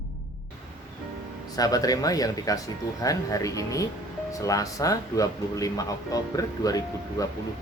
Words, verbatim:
Sahabat Rema yang dikasihi Tuhan, hari ini Selasa dua puluh lima Oktober dua ribu dua puluh